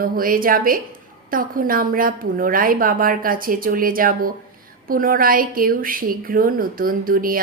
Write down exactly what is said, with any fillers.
হয়ে যাবে তখন আমরা পুনরায় বাবার কাছে চলে যাব। পুনরায় কেউ শীঘ্র নতুন দুনিয়া